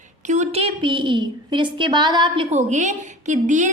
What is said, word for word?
Q T P E. फिर इसके बाद आप लिखोगे कि दीर्घ